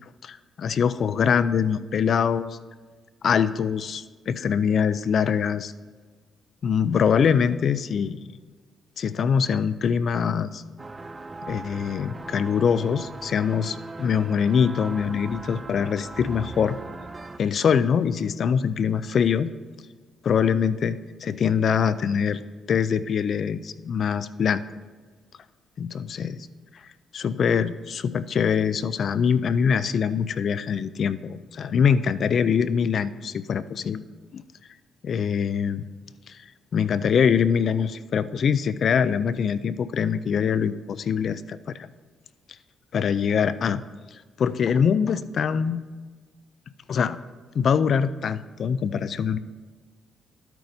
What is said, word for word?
Así ojos grandes, medio pelados, altos, extremidades largas. Mm, Probablemente si, si estamos en un clima eh, calurosos, seamos medio morenitos, medio negritos para resistir mejor el sol, ¿no? Y si estamos en climas fríos, probablemente se tienda a tener tez de pieles más blanco. Entonces, súper, súper chévere eso. O sea, a mí, a mí me vacila mucho el viaje en el tiempo. O sea, a mí me encantaría vivir mil años si fuera posible. Eh, Me encantaría vivir mil años si fuera posible. Si se creara la máquina del tiempo, créeme que yo haría lo imposible hasta para, para llegar a... Porque el mundo es tan... O sea, va a durar tanto en comparación